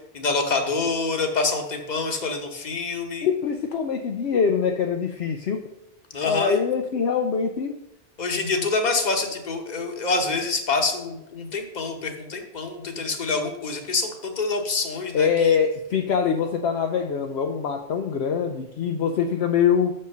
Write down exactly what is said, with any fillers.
ir na locadora, passar um tempão escolhendo um E filme. principalmente dinheiro, né? Que era difícil. Aham. Aí é que realmente. Hoje em dia tudo é mais fácil, tipo, eu, eu, eu, às vezes passo um tempão, eu perco um tempão tentando escolher alguma coisa, porque são tantas opções, né, que... É, fica ali, você tá navegando, é um mar tão grande que você fica meio